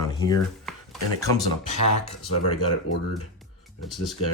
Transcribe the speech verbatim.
on here, and it comes in a pack, so I've already got it ordered. It's this guy